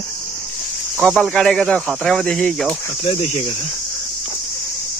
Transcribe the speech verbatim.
कपाल काटेको त खतरामा देखिएको हो, खतरा देखिएको छ।